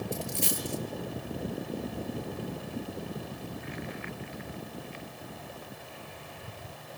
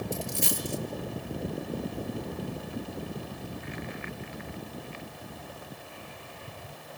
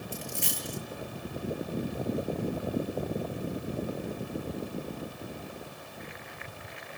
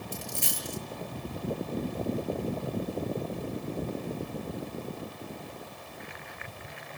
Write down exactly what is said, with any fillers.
(no speech)